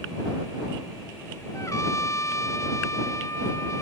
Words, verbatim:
(no speech)